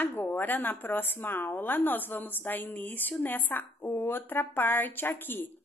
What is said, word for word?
Agora, na próxima aula, nós vamos dar início nessa outra parte aqui.